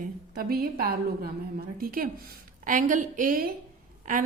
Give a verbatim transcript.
तभी ये पैरेललोग्राम है हमारा, ठीक है। Angle A